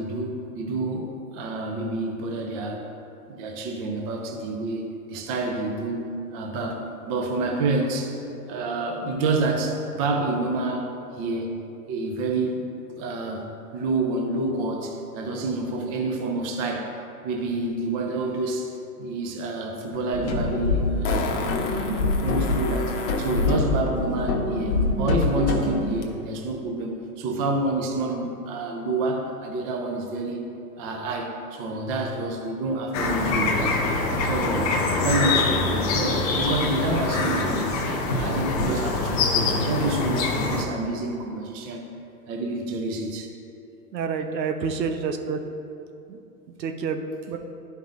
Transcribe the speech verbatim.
They do they do uh, maybe bother their their children about the way the style they do uh, barb. But for my parents, uh, it's just that barb a normal hair, a very uh, low one, low cut that doesn't involve any form of style. Maybe the one of those is uh, footballer usually uh, always do that. So just barb normal hair. Or if you want to keep the hair, there's no problem. So far one is not uh, lower and the other one is very uh, high. So that's just we don't have to do that. So thank you so much. It's nothing that I say. We just have to stop it. So thank you so much for this amazing conversation. I really cherish it. All right, I appreciate it as well. Take care. Bye.